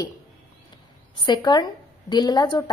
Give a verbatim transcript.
second दिलेला जो